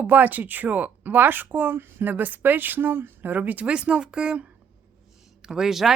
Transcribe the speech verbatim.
Бачить, що важко, небезпечно, робіть висновки, виїжджайте.